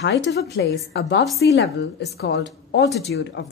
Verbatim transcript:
Height of a place above sea level is called altitude of